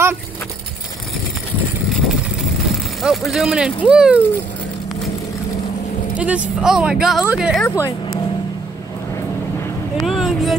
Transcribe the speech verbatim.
Oh, we're zooming in. Woo! It is. Oh my God! Look at the airplane. I don't know if you guys.